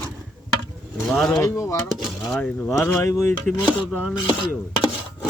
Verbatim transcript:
વારો હા, વારો આવ્યો એથી મોટો તો આનંદ થયો હોય.